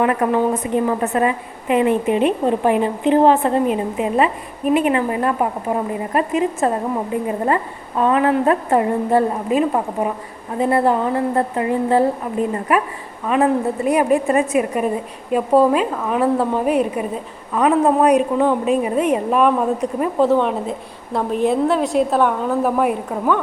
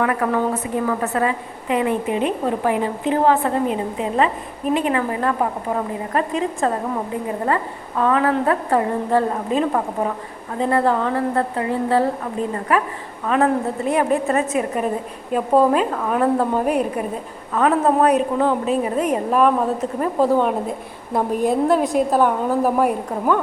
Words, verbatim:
வணக்கம், நான் உங்கள் சுகியம்மா பேசுகிறேன். தேனை தேடி ஒரு பயணம், திருவாசகம் எனும் தேனில் இன்றைக்கி நம்ம என்ன பார்க்க போகிறோம் அப்படின்னாக்கா, திருச்சதகம் அப்படிங்கிறதுல ஆனந்த தழுந்தல் அப்படின்னு பார்க்க போகிறோம். அது என்னது ஆனந்த தழுந்தல் அப்படின்னாக்கா, ஆனந்தத்துலேயே அப்படியே திரைச்சி இருக்கிறது, எப்போவுமே ஆனந்தமாகவே இருக்கிறது. ஆனந்தமாக இருக்கணும் அப்படிங்கிறது எல்லா மதத்துக்குமே பொதுவானது. நம்ம எந்த விஷயத்தில் ஆனந்தமாக இருக்கிறோமோ